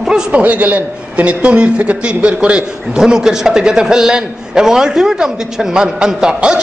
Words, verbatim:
প্রশ্ন হয়ে গেলেন। তিনি তুনির থেকে তীর বের করে ধনুকের সাথে গেঁথে ফেললেন এবং আলটিমেটাম দিচ্ছেন, মান আনতা আজ